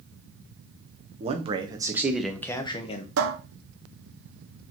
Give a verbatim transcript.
One brave had succeeded in capturing and